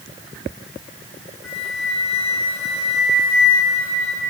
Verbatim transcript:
(no speech)